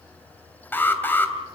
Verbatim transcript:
(no speech)